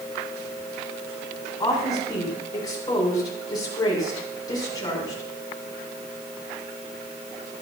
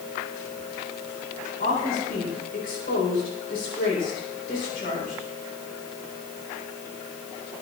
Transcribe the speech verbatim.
Office B, exposed, disgraced, discharged.